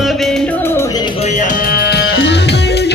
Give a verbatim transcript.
வேண்டும்